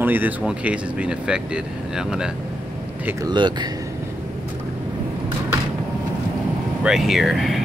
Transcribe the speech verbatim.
Only this one case is being affected, and I'm gonna take a look right here.